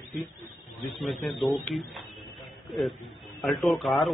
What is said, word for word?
जिसमें से दो की अल्टो कार